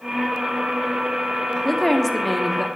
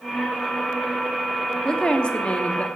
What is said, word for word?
Look around the man.